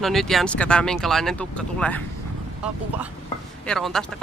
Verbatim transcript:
No nyt jänskätään minkälainen tukka tulee. Apua. Eroon tästä